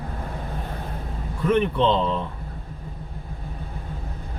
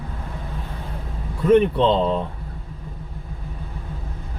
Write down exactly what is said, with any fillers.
그러니까